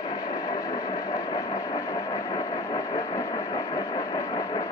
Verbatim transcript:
(no speech)